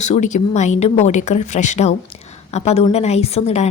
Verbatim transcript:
Juice കുടിക്കുമ്പോൾ മൈൻഡും ബോഡിയൊക്കെ refreshed ആവും. അപ്പോൾ അതുകൊണ്ട് തന്നെ ഐസൊന്നും ഇടാൻ